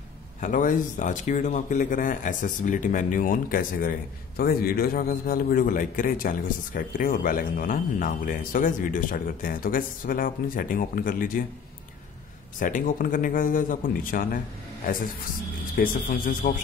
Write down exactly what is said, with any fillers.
Hello guys, आज की video में आपके लेकर आए हैं एक्सेसिबिलिटी मेन्यू ऑन कैसे करें। तो गाइज वीडियो स्टार्ट करने से पहले वीडियो को लाइक करें, चैनल को सब्सक्राइब करें और बेल आइकन दबाना ना भूलें। तो गाइज वीडियो स्टार्ट करते हैं। तो गाइज सबसे पहले आप अपनी सेटिंग ओपन कर लीजिए। सेटिंग ओपन करने के बाद आपको नीचे आना है, ऐसे स्पेशल फंक्शंस का ऑप्शन